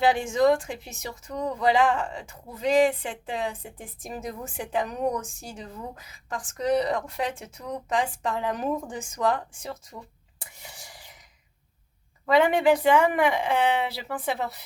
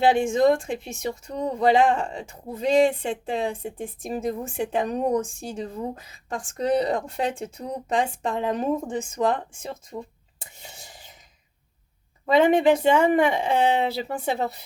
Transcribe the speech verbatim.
vers les autres et puis surtout, voilà, trouver cette, euh, cette estime de vous, cet amour aussi de vous, parce que euh, en fait, tout passe par l'amour de soi, surtout. Voilà mes belles âmes, euh, je pense avoir